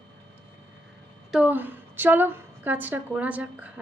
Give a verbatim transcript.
তো চলো কাজটা করা যাক।